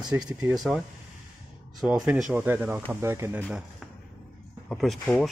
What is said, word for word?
sixty P S I. So I'll finish all that, then I'll come back and then uh, I'll press pause.